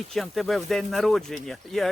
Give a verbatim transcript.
Чим тебе в день народження. Я